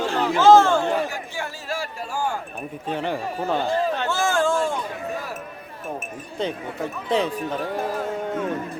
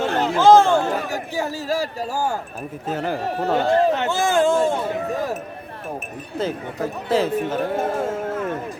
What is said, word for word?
anh thì tiền nữa không nào cậu tê của cái tê xin là đấy